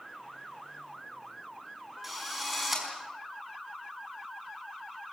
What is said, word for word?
(no speech)